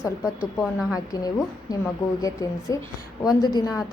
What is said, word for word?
ಸ್ವಲ್ಪ ತುಪ್ಪವನ್ನು ಹಾಕಿ ನೀವು ನಿಮ್ಮ ಮಗುವಿಗೆ ತಿನ್ನಿಸಿ. ಒಂದು ದಿನ